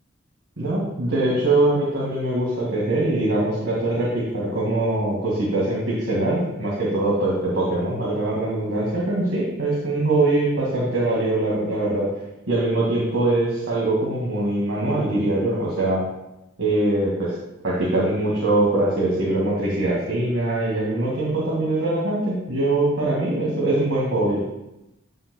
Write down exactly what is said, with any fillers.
No, de hecho a mí también me gusta tejer y digamos trato de replicar como cositas en pixel art, más que todo pues de Pokémon, valga la redundancia, pero sí, es un hobby bastante válido la, la verdad. Y al mismo tiempo es algo como muy manual, diría yo, o sea, eh, pues practicas mucho, por así decirlo, motricidad fina y al mismo tiempo también es relajante. Yo, para mí, eso es un buen hobby.